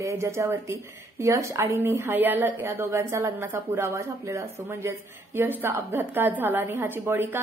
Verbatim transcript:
ज्याच्यावरती यश आणि नेहा या या दोघांच्या लग्नाचा पुरावा छापलेला असतो. म्हणजेच यशचा अपघात का झाला, नेहाची बॉडी का